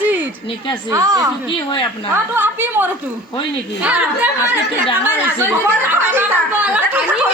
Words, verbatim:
নিকাছি এটো কি হয় আপোনাৰ আটো আপি মৰটো হয় নেকি আপি ডাঙৰ আছে